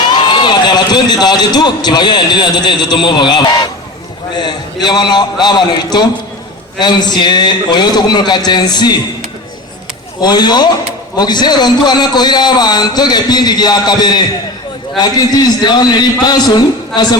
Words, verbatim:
Kalau twenty tadi tu, sebagai ini ada tu tu mau bagaimana? Yang mana lama itu, yang si oyo tu kumul kacensi, oyo, bagi saya orang tu anak koi lama, tu kepin di dia kabere, tapi tu sekarang ni pasun, asal